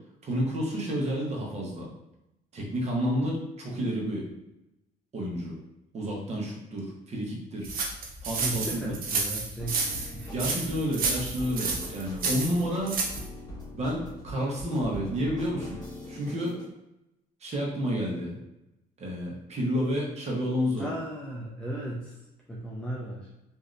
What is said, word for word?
Toni Kroos'un şey özelliği daha fazla. Teknik anlamda çok ileri bir oyuncu. Uzaktan şuttur, frikiktir, pas yapabilir. Gerçekten öyle, gerçekten öyle. Yani on numara ben kararsızım abi. Niye biliyor musun? Çünkü şey aklıma geldi. Ee, Pirlo ve Xabi Alonso. Ha, evet. Bak onlar var.